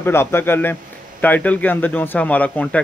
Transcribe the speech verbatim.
पर रब्ता कर लें। टाइटल के अंदर जो सा हमारा कॉन्टैक्ट